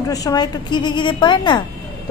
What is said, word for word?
দুটোর সময় একটু খিদে খিদে পায় না,